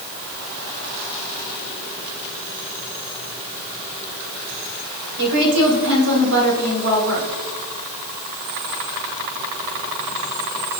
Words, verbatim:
A great deal depends on the butter being well worked.